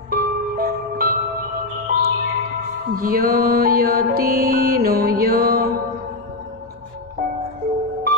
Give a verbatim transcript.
Yo, yo, ti, no, yo.